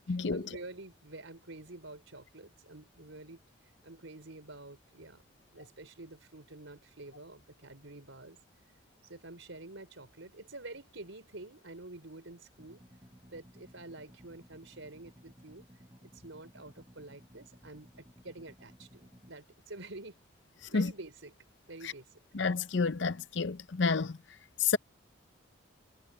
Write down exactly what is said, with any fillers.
Yeah, I'm Cute. really, ve- I'm crazy about chocolates. I'm really, I'm crazy about, yeah, especially the fruit and nut flavor of the Cadbury bars. So if I'm sharing my chocolate, it's a very kiddie thing. I know we do it in school, but if I like you and if I'm sharing it with you, it's not out of politeness. I'm at- getting attached to you. That it's a very, very basic, very basic. That's cute. That's cute. Well, so